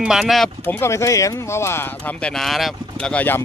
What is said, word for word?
มันนะครับผมก็ไม่เคยเห็นเพราะว่าทำแต่นานะครับแล้วก็ยำ